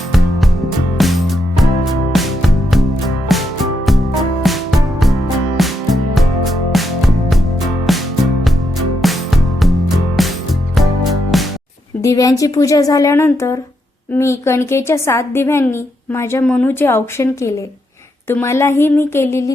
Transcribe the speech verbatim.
दिव्यांची पूजा झाल्यानंतर मी कणकेच्या सात दिव्यांनी माझ्या मनूचे औक्षण केले. तुम्हालाही मी केलेली